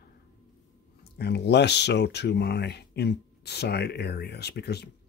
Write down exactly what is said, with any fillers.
and less so to my inside areas, because